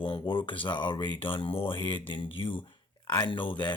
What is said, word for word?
on work because I already done more here than you. I know that